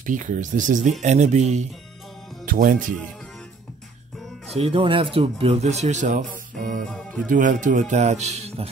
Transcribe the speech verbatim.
speakers. This is the N B twenty. So you don't have to build this yourself. Uh, you do have to attach